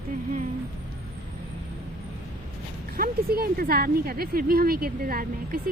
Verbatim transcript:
हैं। हम किसी का इंतज़ार नहीं कर रहे, फिर भी हम एक इंतज़ार में हैं। किसी